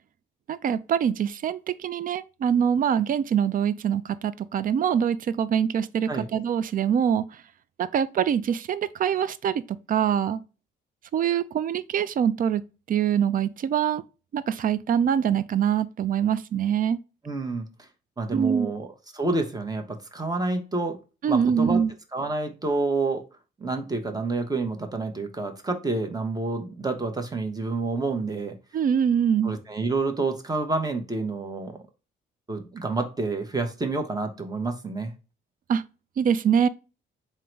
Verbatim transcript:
なんかやっぱり実践的にね、あの、まあ、現地のドイツの方とかでも、ドイツ語を勉強してるはい。方同士でも、なんかやっぱり実践で会話したりとか、そういうコミュニケーションを取るっていうのが一番なんか最短なんじゃないかなって思いますね。うん。ま、でうん。も、そうですよね。やっぱ使わないと、ま、うんう言葉ってんうん。使わないと、なんていうか、何の役にも立たないというか、使ってなんぼだとは確かに自分も思うんで、うんうんうん。そうですね、色々と使う場面っていうのを、う頑張って増やしてみようかなって思いますね。あ、いいですね。